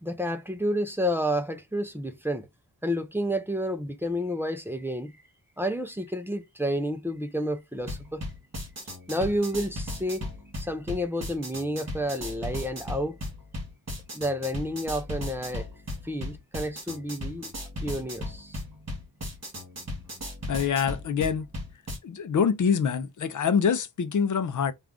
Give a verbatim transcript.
That aptitude is uh, attitude is different. And looking at your becoming wise again, are you secretly training to become a philosopher? Now you will say something about the meaning of a lie and how the running of an uh, field connects to be the pioneers. Uh, yeah, again, d- don't tease, man. Like, I'm just speaking from heart.